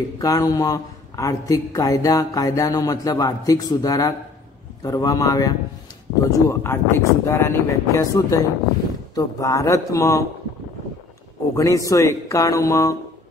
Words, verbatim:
એકાણું માં આર્થિક કાયદા કાયદાનો મતલબ આર્થિક સુધારા કરવામાં આવ્યા। તો જુઓ આર્થિક સુધારાની વ્યાખ્યા શું થઈ? તો ભારતમાં ઓગણીસો એકાણું માં